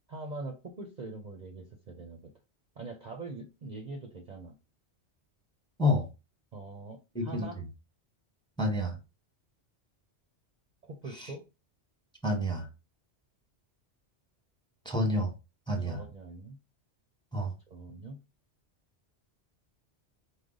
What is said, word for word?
하마나 코뿔소 이런 걸 얘기했었어야 되나 보다. 아니야, 답을 유- 얘기해도 되잖아. 어, 어, 얘기해도 하마? 돼. 아니야, 코뿔소? 아니야. 전혀 아니야. 전혀 아니야? 어, 전혀?